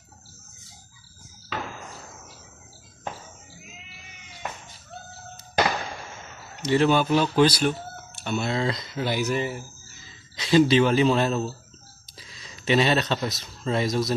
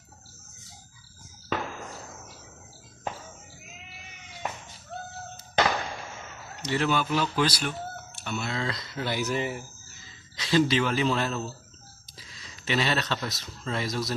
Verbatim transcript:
যিহেতু মই আপোনালোকক কৈছিলোঁ আমাৰ ৰাইজে দিৱালী মনাই ল'ব, তেনেহে দেখা পাইছোঁ ৰাইজক যেন